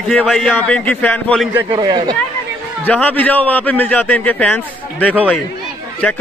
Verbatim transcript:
देखिए भाई यहाँ पे इनकी फैन फॉलोइंग चेक करो यार, जहाँ भी जाओ वहाँ पे मिल जाते हैं इनके फैंस। देखो भाई चेक